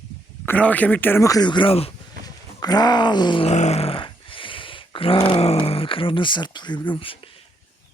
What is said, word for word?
Kral kemiklerimi kırıyor kral. Kral. Kral. Kral nasıl sert duruyor biliyor musun?